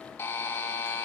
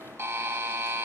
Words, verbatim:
(no speech)